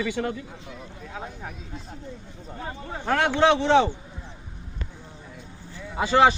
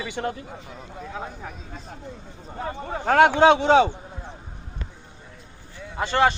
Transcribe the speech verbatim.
বিছানাতে না না ঘুরাও ঘুরাও আসো আসো